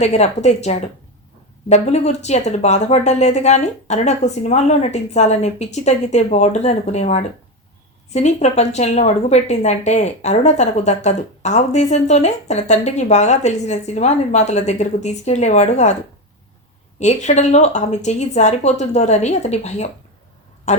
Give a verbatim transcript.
దగ్గర అప్పు తెచ్చాడు. డబ్బులు గురించి అతడు బాధపడ్డం లేదు, కానీ అరుణకు సినిమాల్లో నటించాలనే పిచ్చి తగ్గితే బార్డర్ అనుకునేవాడు. సినీ ప్రపంచంలో అడుగుపెట్టిందంటే అరుణ తనకు దక్కదు. ఆ ఉద్దేశంతోనే తన తండ్రికి బాగా తెలిసిన సినిమా నిర్మాతల దగ్గరకు తీసుకెళ్లేవాడు కాదు. ఏ క్షణంలో ఆమె చెయ్యి జారిపోతుందోనని అతడి భయం.